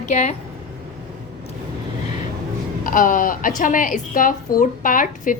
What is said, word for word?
क्या है? uh, अच्छा, मैं इसका फोर्थ पार्ट फिफ्थ